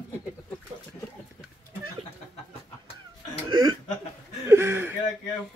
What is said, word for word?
Kira-kira